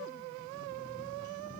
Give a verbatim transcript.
(no speech)